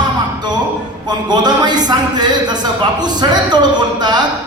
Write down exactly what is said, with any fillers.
मागतो पण गोदामाई सांगते जसं बापू सडेतोड बोलतात